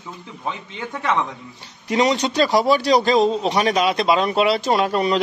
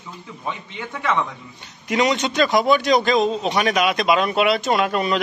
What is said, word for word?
ভয় পেয়ে থেকে আলাদা জিনিস। তৃণমূল সূত্রে খবর যে ওকে ওখানে দাঁড়াতে বারণ করা হচ্ছে, ওনাকে অন্য